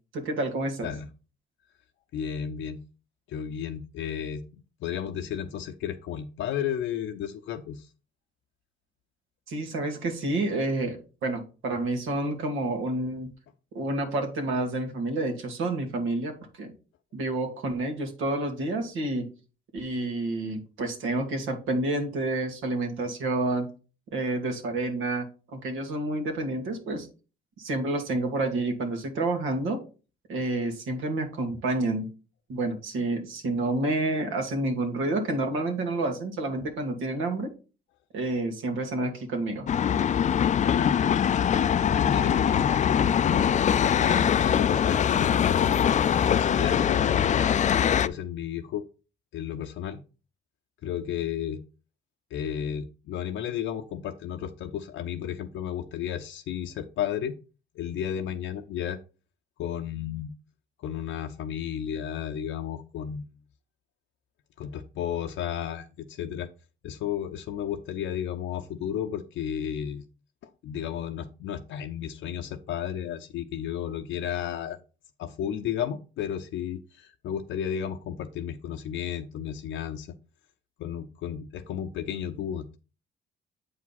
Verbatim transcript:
¿Tú qué tal? ¿Cómo estás? Claro, bien, bien. Yo bien. Eh, podríamos decir entonces que eres como el padre de, de sus gatos. Sí, sabes que sí. Eh, bueno, para mí son como un, una parte más de mi familia. De hecho, son mi familia porque vivo con ellos todos los días y, y pues tengo que estar pendiente de su alimentación, eh, de su arena. Aunque ellos son muy independientes, pues siempre los tengo por allí. Y cuando estoy trabajando, eh, siempre me acompañan. Bueno, si, si no me hacen ningún ruido, que normalmente no lo hacen, solamente cuando tienen hambre eh, siempre están aquí conmigo. Muy similar a lo que hacen mi viejo en lo personal. Creo que eh, los animales, digamos, comparten otro estatus. A mí, por ejemplo, me gustaría sí ser padre el día de mañana, ya con, con una familia, digamos, con, con tu esposa, etcétera. Eso, eso me gustaría, digamos, a futuro porque, digamos, no, no está en mis sueños ser padre, así que yo lo quiera a full, digamos, pero sí me gustaría, digamos, compartir mis conocimientos, mi enseñanza, con, con- es como un pequeño tú.